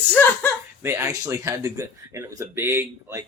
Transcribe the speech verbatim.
They actually had to go, and it was a big, like,